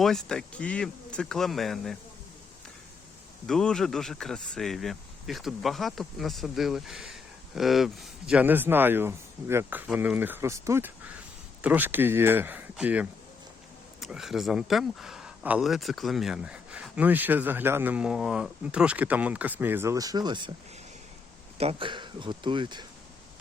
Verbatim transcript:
Ось такі цикламени. Дуже-дуже красиві. Їх тут багато насадили. Е, я не знаю, як вони в них ростуть. Трошки є і хризантем, але цикламени. Ну і ще заглянемо, трошки там онкосмії залишилося. Так готують